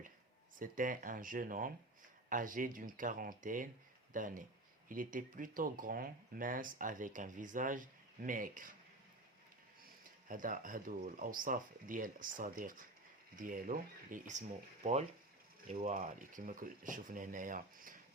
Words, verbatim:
C'était un jeune homme, âgé d'une quarantaine d'années. Il était plutôt grand, mince, avec un visage maigre. هذا هادو الأوصاف ديال الصديق ديالو اللي اسمه بول. إيوا كيما شوفنا هنايا